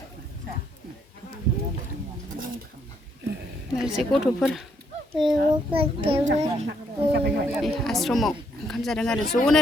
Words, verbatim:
नारजि गथ'फोर आश्रमाव ओंखाम जादों आरो ज'नो